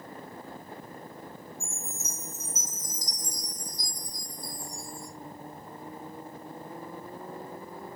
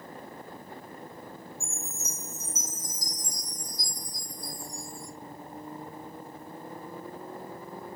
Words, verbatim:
(no speech)